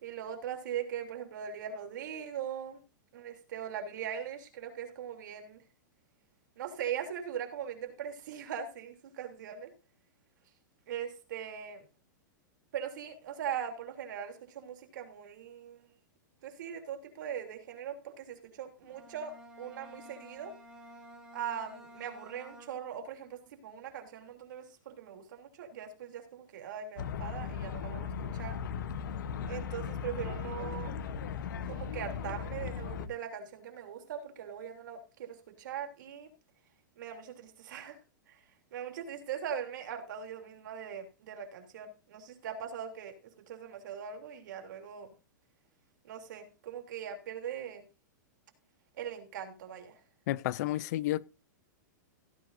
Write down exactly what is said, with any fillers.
Y lo otro así de que, por ejemplo, de Olivia Rodrigo, este, o la Billie Eilish, creo que es como bien, no sé, ella se me figura como bien depresiva, así, sus canciones. Este, pero sí, o sea, por lo general escucho música muy, pues sí, de todo tipo de, de género, porque si escucho mucho, una muy seguido, ah, me aburre un chorro. O por ejemplo, si pongo una canción un montón de veces porque me gusta mucho, ya después ya es como que, ay, me enfada y ya no la vuelvo a escuchar. Entonces prefiero no como que hartarme de, de la canción que me gusta porque luego ya no la quiero escuchar y me da mucha tristeza. Me da mucha tristeza haberme hartado yo misma de, de la canción. No sé si te ha pasado que escuchas demasiado algo y ya luego, no sé, como que ya pierde el encanto, vaya. Me pasa muy seguido